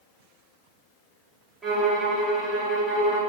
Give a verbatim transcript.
(no speech)